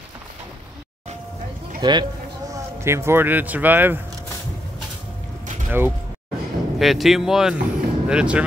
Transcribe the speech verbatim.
Hit. Team four, did it survive? Nope. Okay, team one, did it survive?